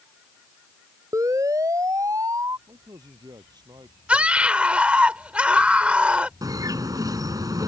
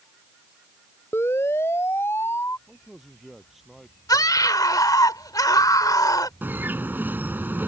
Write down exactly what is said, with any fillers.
How close is that snipe?